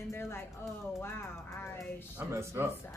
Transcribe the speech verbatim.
and they're like, oh wow, I I messed up.